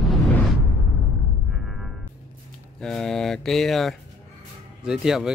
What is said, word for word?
À, cái uh, giới thiệu với